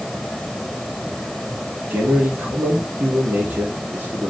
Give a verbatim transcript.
Generally common human nature is to